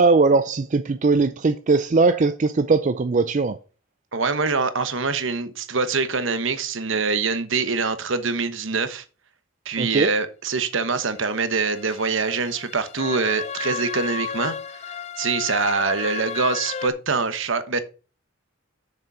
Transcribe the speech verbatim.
ou alors si t'es plutôt électrique Tesla, qu'est- qu'est-ce que t'as toi comme voiture? Ouais, moi, genre, en ce moment, j'ai une petite voiture économique. C'est une euh, Hyundai Elantra deux mille dix-neuf. Ok. Puis, euh, ça, justement, ça me permet de, de voyager un petit peu partout euh, très économiquement. Tu sais, ça, le, le gaz, c'est pas tant cher. Ben,